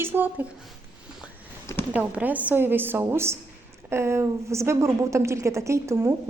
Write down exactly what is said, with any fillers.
злотих. Добре, соєвий соус. З вибору був там тільки такий, тому